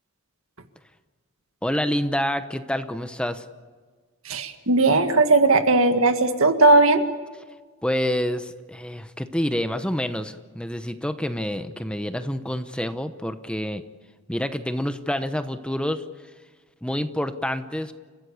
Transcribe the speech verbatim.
Hola Linda, ¿qué tal? ¿Cómo estás? Bien, José, gra- eh, gracias. ¿Tú? ¿Todo bien? Pues, eh, ¿qué te diré? Más o menos. Necesito que me, que me dieras un consejo porque mira que tengo unos planes a futuros muy importantes,